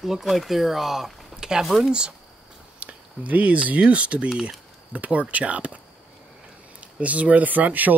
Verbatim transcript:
Look like they're uh, caverns. These used to be the pork chop. This is where the front shoulder